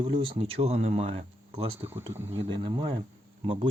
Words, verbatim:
Дивлюсь, нічого немає. Пластику тут ніде немає. Мабуть,